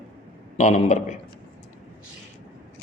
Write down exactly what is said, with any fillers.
नौ number पे।